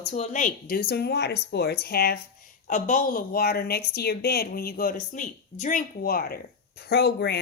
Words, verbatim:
to a lake, do some water sports, have a bowl of water next to your bed when you go to sleep, drink water, program